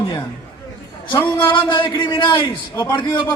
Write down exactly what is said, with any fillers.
Son unha banda de criminais o Partido Popular.